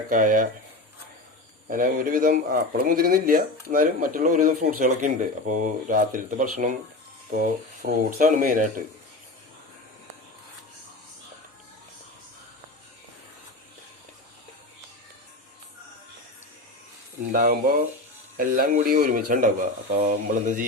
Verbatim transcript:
കായ, അങ്ങനെ ഒരുവിധം അപ്പളും മുതിരുന്നില്ല, എന്നാലും മറ്റുള്ള ഒരുവിധം ഫ്രൂട്ട്സുകളൊക്കെ ഉണ്ട്. അപ്പോൾ രാത്രിയിലത്തെ ഭക്ഷണം ഇപ്പോൾ ഫ്രൂട്ട്സാണ് മെയിനായിട്ട്. ഉണ്ടാകുമ്പോൾ എല്ലാം കൂടി ഒരുമിച്ചുണ്ടാവുക. അപ്പോൾ നമ്മളെന്താ ചെയ്യുക,